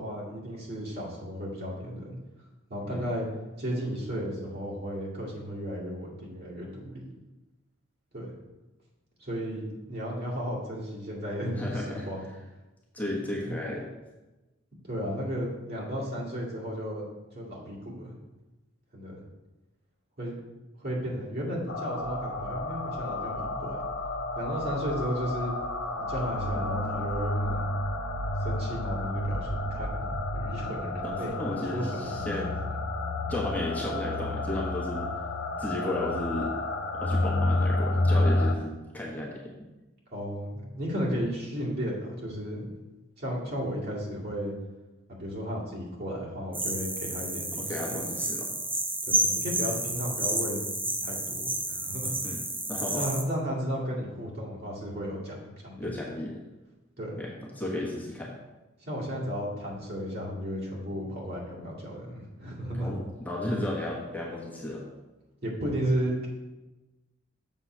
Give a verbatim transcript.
的话，一定是小时候会比较黏人，然后大概接近一岁的时候会个性会越来越稳定，越来越独立。对，所以你要你要好好珍惜现在的那个时光。最最可爱的。对啊，那个两到三岁之后就就老屁股了，真的会会变成原本你叫的时候可能还会喵一下，然后这样跑过来，两到三岁之后就是你叫他一下，然后他就会用那种生气猫咪的表情看你，愚蠢的人类，但我其实说什么？现在就他们也叫不太动了，就他们都是自己过来，或是要去帮忙才过来，教练就是看一下你。哦，你可能可以训练啊，就是像像我一开始会啊，比如说他有自己过来的话，我就会给他一点零我给他食。东西吃嘛。对，你可以不要平常不要喂嗯太多，嗯，然后让让他知道跟你互动的话是会有奖奖励的。有奖励对，，OK，这可以试试看。像我现在只要弹舌一下，他们就会全部跑过来喵喵叫这样。然后然后就知道你要给他东西吃了。也不一定是